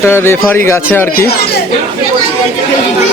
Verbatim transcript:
একটা রেফারি গেছে আর কি।